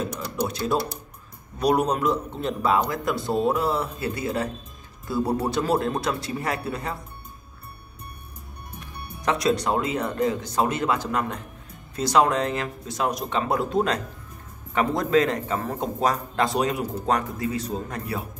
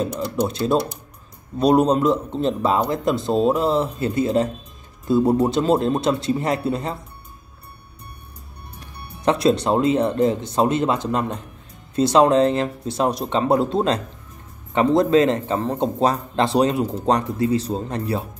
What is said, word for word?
đổi chế độ volume âm lượng cũng nhận báo cái tần số nó hiển thị ở đây từ bốn mươi bốn chấm một đến một trăm chín mươi hai ki lô héc. Rắc chuyển sáu ly, đây là cái sáu ly ba chấm năm này. Phía sau này anh em, phía sau chỗ cắm Bluetooth này, cắm u ét bê này, cắm cổng quang. Đa số anh em dùng cổng quang từ tivi xuống là nhiều.